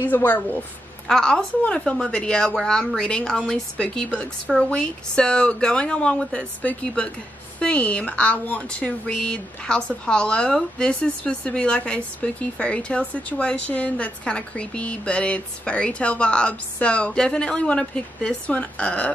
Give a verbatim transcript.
He's a werewolf. I also want to film a video where I'm reading only spooky books for a week. So going along with that spooky book theme, I want to read House of Hollow. This is supposed to be like a spooky fairy tale situation that's kind of creepy, but it's fairy tale vibes. So definitely want to pick this one up.